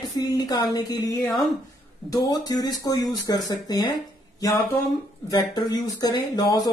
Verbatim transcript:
Field निकालने के लिए हम दो थ्योरीज को यूज कर सकते हैं। या तो हम वेक्टर यूज करें, लॉज